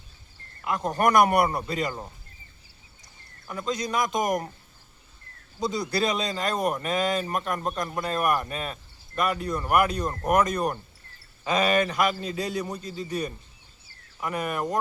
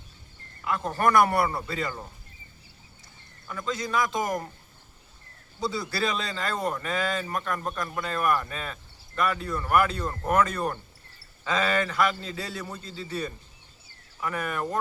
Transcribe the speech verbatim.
આખો હોના મોરનો ભરેલો. અને પછી નાથો બધું ઘરે લઈને આવ્યો ને મકાન બકાન બનાવ્યા ને ગાડીઓ ને વાડીઓ ને ઘોડીઓ ને હાગની ડેલી મૂકી દીધી અને